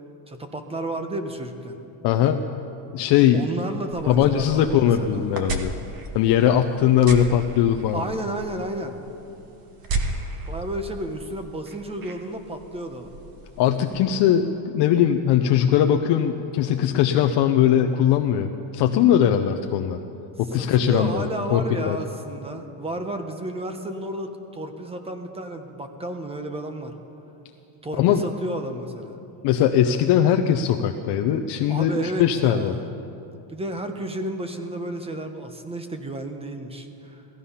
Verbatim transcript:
Çatapatlar vardı ya biz çocukken. Aha. Şey, onlarla tabanca tabancasız da kullanabiliyordun herhalde. Hani yere attığında böyle patlıyordu falan. Aynen aynen aynen. Baya böyle şey böyle üstüne basınç uyguladığında patlıyordu. Artık kimse ne bileyim hani çocuklara bakıyorum kimse kız kaçıran falan böyle kullanmıyor. Satılmıyor herhalde artık onlar. O kız kaçıranlar. Hala var ya aslında. Var var, bizim üniversitenin orada torpil satan bir tane bakkal mı öyle bir adam var. Torpil ama satıyor adam mesela. Mesela eskiden herkes sokaktaydı. Şimdi üç beş evet tane. Bir de her köşenin başında böyle şeyler aslında işte güvenli değilmiş.